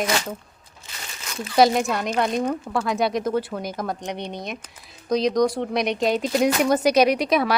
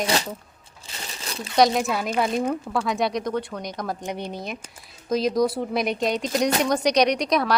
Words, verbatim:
तो क्योंकि कल मैं जाने वाली हूँ, वहाँ जाके तो कुछ होने का मतलब ही नहीं है। तो ये दो सूट मैं लेके आई थी। प्रिंस से मुझसे कह रही थी कि हमारे